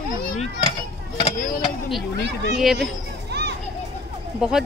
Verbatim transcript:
ये वाला एकदम यूनिक, ये बहुत